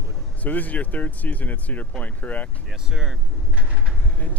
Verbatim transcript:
So this is your third season at Cedar Point, correct? Yes, sir.